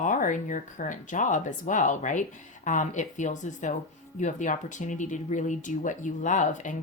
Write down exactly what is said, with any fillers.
are in your current job as well, right? Um, it feels as though you have the opportunity to really do what you love and